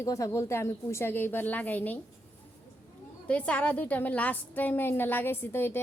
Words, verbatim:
কথা বলতে আমি পুঁই শাক এইবার লাগাই নাই, তো এই চারা দুইটা আমি লাস্ট টাইমে লাগাইছি, তো এটা